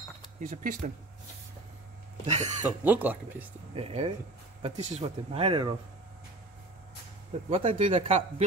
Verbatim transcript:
is a piston. It doesn't look like a piston. Yeah, but this is what they're made out of. But what they do, they cut